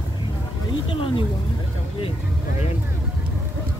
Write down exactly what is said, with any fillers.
Mấy cái lo nhiều quá.